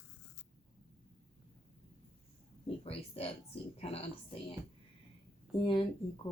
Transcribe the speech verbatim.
Erase that so you kind of understand. N equals